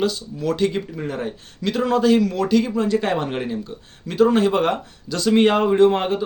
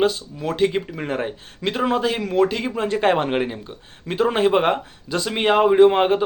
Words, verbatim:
Plus मोठे gift मिळणार आहे. मित्रांनो आता हे मोठे गिफ्ट म्हणजे काय भानगड आहे नेमकं? मित्रांनो हे बघा, जसं मी या व्हिडिओ मागत